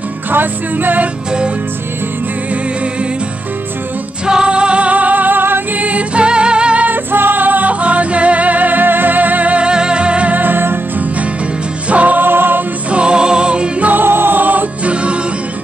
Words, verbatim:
가슴에 꽂히는 죽창이 대사하네.